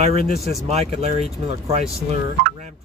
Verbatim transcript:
Byron, this is Mike at Larry H. Miller Chrysler. Ram